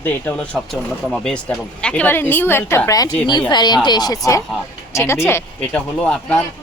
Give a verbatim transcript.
এটা হলো সবচেয়ে অন্যতম বেস্ট এবং একেবারে নিউ একটা ব্র্যান্ড নিউ ভ্যারিয়েন্টে এসেছে, ঠিক আছে। এটা হলো আপনার